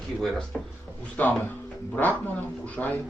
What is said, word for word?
Такий вираз. Устами Брахмана вкушає